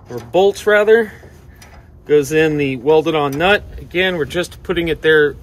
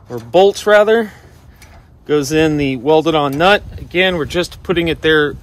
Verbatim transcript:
or bolts rather, goes in the welded on nut. Again, we're just putting it there